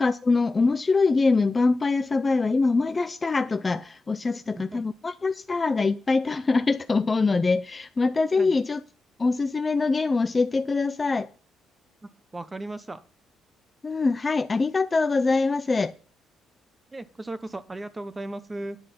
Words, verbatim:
かその面白いゲーム、ヴァンパイアサバイバー、今思い出したとかおっしゃってたから、多分思い出したがいっぱい多分あると思うので、またぜはい。ひちょっとおすすめのゲームを教えてください。あ、わかりました。うん、はい、ありがとうございます。え、こちらこそありがとうございます。